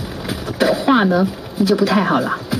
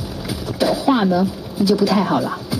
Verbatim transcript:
的话呢，那就不太好了。